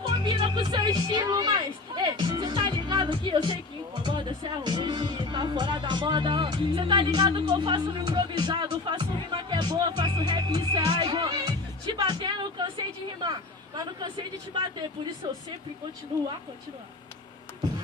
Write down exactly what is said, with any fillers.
Combina com o seu estilo, mas ei, cê tá ligado que eu sei que incomoda. Cê é ruim, tá fora da moda. Cê tá ligado que eu faço no improvisado, faço rima que é boa, faço rap, isso é raiva. Te batendo, eu cansei de rimar, mas não cansei de te bater, por isso eu sempre continuo a continuar.